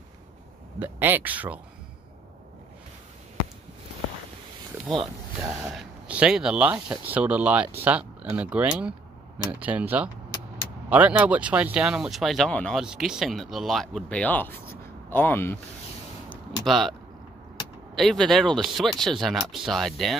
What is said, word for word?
The extra. What the? See the light? It sort of lights up in a green, and it turns off. I don't know which way's down and which way's on. I was guessing that the light would be off, on, but either that or the switches are upside down.